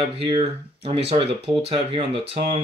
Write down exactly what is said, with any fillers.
tab here, I mean sorry, the pull tab here on the tongue.